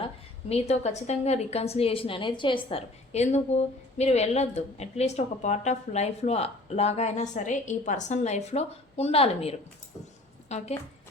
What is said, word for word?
మీతో ఖచ్చితంగా రికన్సిలియేషన్ అనేది చేస్తారు. ఎందుకు మీరు వెళ్ళొద్దు, అట్లీస్ట్ ఒక పార్ట్ ఆఫ్ లైఫ్లో లాగా అయినా సరే ఈ పర్సన్ లైఫ్లో ఉండాలి మీరు. ఓకే,